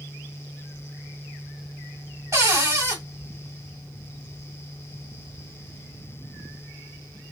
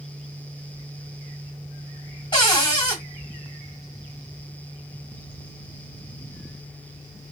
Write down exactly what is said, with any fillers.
(no speech)